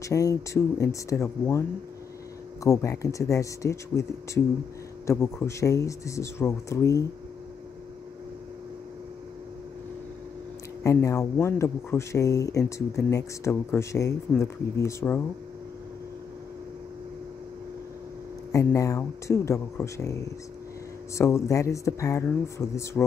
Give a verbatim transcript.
chain two instead of one, go back into that stitch with two double crochets. This is row three, and now one double crochet into the next double crochet from the previous row, and now two double crochets. So that is the pattern for this row.